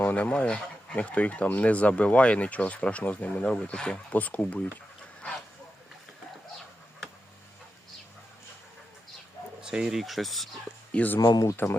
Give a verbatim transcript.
Немає, ніхто їх там не забиває, нічого страшного з ними не робить, таке поскубують. Цей рік щось із мамутами